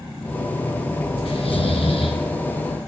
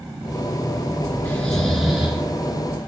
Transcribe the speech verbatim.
(no speech)